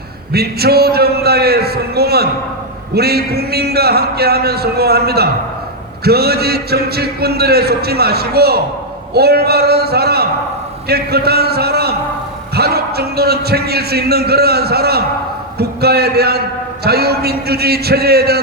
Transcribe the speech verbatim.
민초정당의 성공은 우리 국민과 함께하면 성공합니다. 거짓 정치꾼들에 속지 마시고 올바른 사람, 깨끗한 사람, 가족 정도는 챙길 수 있는 그러한 사람, 국가에 대한 자유민주주의 체제에 대한